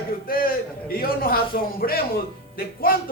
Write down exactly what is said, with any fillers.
que ustedes y yo nos asombremos de cuánto